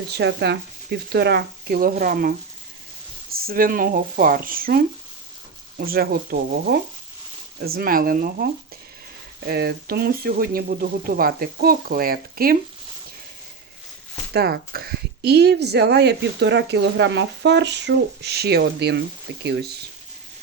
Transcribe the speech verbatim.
Дівчата, півтора кілограма свиного фаршу, уже готового, змеленого. Тому сьогодні буду готувати котлетки. Так, і взяла я півтора кілограма фаршу, ще один такий ось